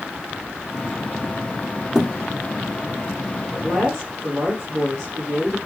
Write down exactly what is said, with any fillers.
At last, the lark's voice began to